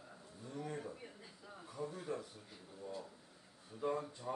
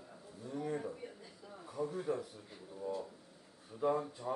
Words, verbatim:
無名だ。家具だりするってことは普段ちゃん